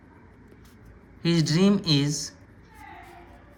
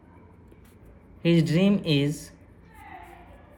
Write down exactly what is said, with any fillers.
His dream is